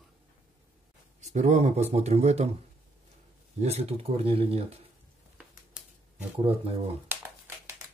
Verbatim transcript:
Сперва мы посмотрим в этом, есть ли тут корни или нет. Аккуратно его